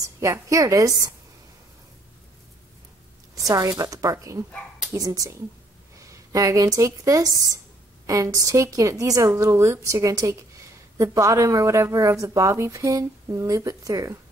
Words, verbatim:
Yeah, here it is. Sorry about the barking. He's insane. Now you're going to take this and take, you know, these are little loops. You're going to take the bottom or whatever of the bobby pin and loop it through.